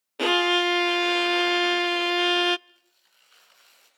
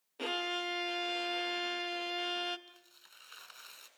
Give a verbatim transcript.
(no speech)